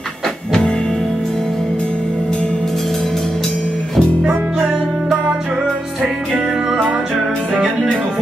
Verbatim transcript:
Brooklyn Dodgers taking lodgers. They get a nickel for